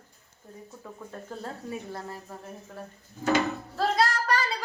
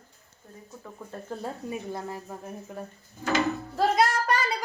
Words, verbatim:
तरी कुठं कुठं कलर निघला नाही बघा. इकडं दुर्गा पाणी